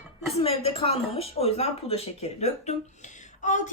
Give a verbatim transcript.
Bizim evde kalmamış. O yüzden pudra şekeri döktüm. altı